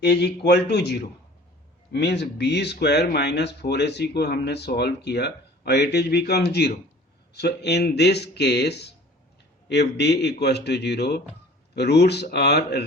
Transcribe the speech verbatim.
Is equal to zero, means B square minus four ए सी को हमने solve किया और it is become zero. So in this case if D equals to zero, roots are